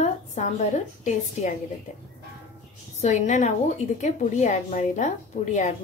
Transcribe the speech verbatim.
Sambar tasty ಆಗಿರುತ್ತೆ. So ಇನ್ನ ನಾವು ಇದಕ್ಕೆ ಪುಡಿ ಆಡ್ ಮಾಡಿಲ್ಲ, ಪುಡಿ ಆಡ್